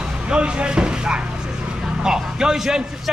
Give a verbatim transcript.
右一圈，来，好，右一圈。